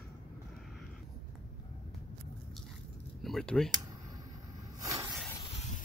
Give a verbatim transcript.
Number three.